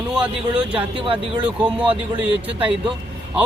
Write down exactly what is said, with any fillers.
ಮನುವಾದಿಗಳು, ಜಾತಿವಾದಿಗಳು, ಕೋಮುವಾದಿಗಳು ಹೆಚ್ಚುತ್ತಾ ಇದ್ದು